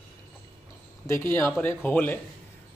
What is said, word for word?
देखिए यहाँ पर एक होल है,